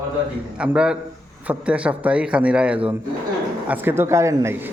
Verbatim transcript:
আমরা প্রত্যেক সপ্তাহেই খানির আয়োজন। আজকে তো কারেন্ট নাই,